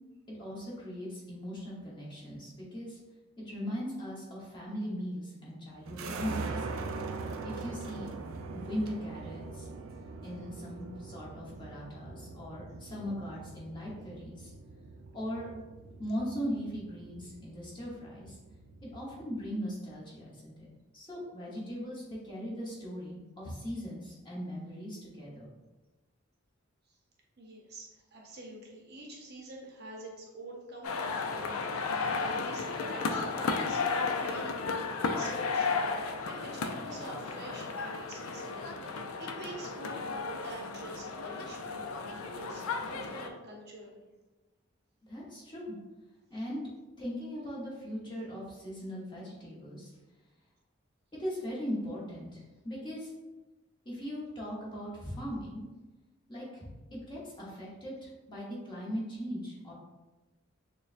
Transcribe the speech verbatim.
It also creates emotional connections because it reminds us of family meals and childhood memories. If you see winter carrots in some sort of parathas, or summer gods in light curries, or monsoon leafy greens in the stir fries, it often brings nostalgia, isn't it? So, vegetables, they carry the story of seasons and memories together. Yes, absolutely. Each season has its own comfort flavor. Rainy season sweetness, winter soft, which feels of fresh and seasonal. It makes food more than just nourishment, it feels emotional and cultural. That's true. And thinking about the future of seasonal vegetables, it is very important because if you talk about farming, like it gets affected by the climate change, or